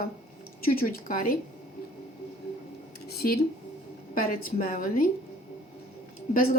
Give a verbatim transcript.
чуть-чуть карі, сіль, перець мелений, без